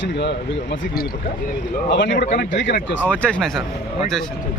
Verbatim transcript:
అవన్నీ కూడా connect reconnect వచ్చేసినాయి సార్ వచ్చేసి